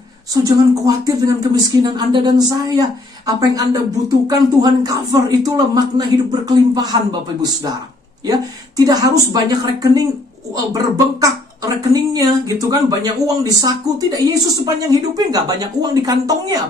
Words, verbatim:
So jangan khawatir dengan kemiskinan Anda dan saya. Apa yang Anda butuhkan Tuhan cover. Itulah makna hidup berkelimpahan Bapak Ibu Saudara. Ya, tidak harus banyak rekening berbengkak rekeningnya gitu kan, banyak uang di saku. Tidak, Yesus sepanjang hidupnya nggak banyak uang di kantongnya.